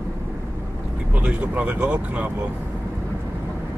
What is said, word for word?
i podejść do prawego okna, bo